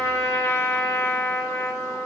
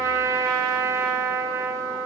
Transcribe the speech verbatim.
(no speech)